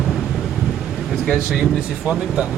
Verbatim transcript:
Ich würde gerne schreiben, dass ich vorne nicht